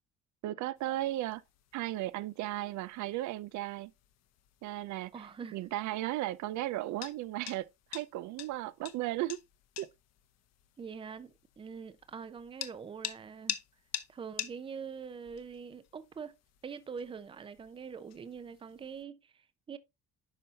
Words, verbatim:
Tôi có tới ờ, hai người anh trai và hai đứa em trai, cho nên là người ta hay nói là con gái rượu á, nhưng mà thấy cũng uh, bấp bênh lắm. Gì hả? Ừ, ờ, con gái rượu là thường kiểu như Úc á, ở với tôi thường gọi là con gái rượu, kiểu như là con cái,